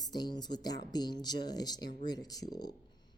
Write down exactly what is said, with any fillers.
things without being judged and ridiculed.